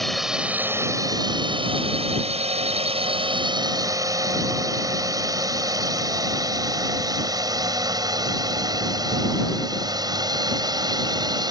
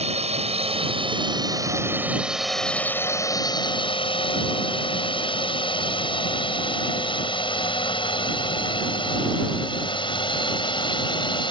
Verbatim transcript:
(no speech)